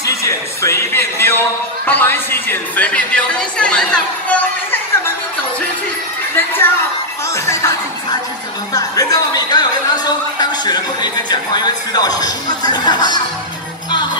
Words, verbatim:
洗剪随便丢，帮忙一起剪随便丢。等一下园长，等一下园长妈咪走出去，人家哦把我带到警察局怎么办？园长妈咪刚有跟他说，当选人不可以一直讲话，因为吃到屎。啊。